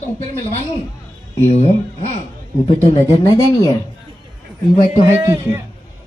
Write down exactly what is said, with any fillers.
ઉપર મળવાનું એવું એમ? હા ઉપર તો નજર ના જાય ને યાર, એ વાત તો સાચી છે.